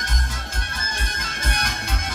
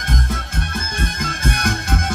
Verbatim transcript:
(no speech)